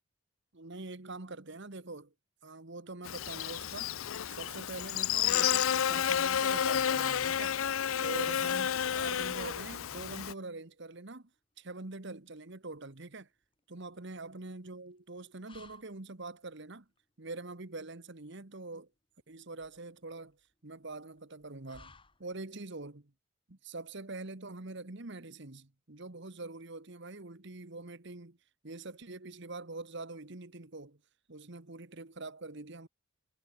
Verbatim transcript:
नहीं, एक काम करते हैं ना, देखो। हाँ, वो तो मैं बताऊंगा उसका। सबसे पहले देखो, मेरे को किचन का रूम तो रिजर्व करना है, ठीक है। और हम चार बंदे हो गए, दो बंदे और अरेंज कर लेना। छह बंदे टल चलेंगे टोटल, ठीक है। तुम अपने अपने जो दोस्त है ना दोनों के, उनसे बात कर लेना। मेरे में अभी बैलेंस नहीं है, तो इस वजह से थोड़ा मैं बाद में पता करूंगा। और एक चीज़ और, सबसे पहले तो हमें रखनी है मेडिसिन, जो बहुत ज़रूरी होती हैं भाई। उल्टी, वोमिटिंग, ये सब चीज़ें पिछली बार बहुत ज़्यादा हुई थी नितिन को। उसने पूरी ट्रिप खराब कर दी थी हम।